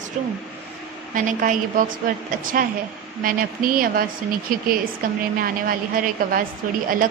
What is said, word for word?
Room. मैंने कहा ये बॉक्स बहुत अच्छा है। मैंने अपनी ही आवाज़ सुनी क्योंकि इस कमरे में आने वाली हर एक आवाज़ थोड़ी अलग